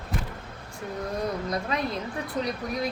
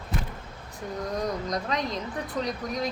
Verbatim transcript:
so உங்களுக்குலாம் எந்த சொல்லி புரிய